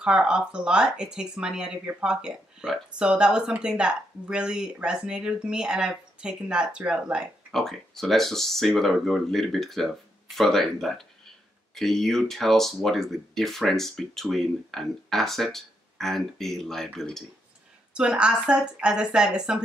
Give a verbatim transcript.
car off the lot, it takes money out of your pocket. Right. So that was something that really resonated with me, and I've taken that throughout life. Okay, so let's just see whether we go a little bit uh, further in that. Can you tell us what is the difference between an asset and a liability? So an asset, as I said, is something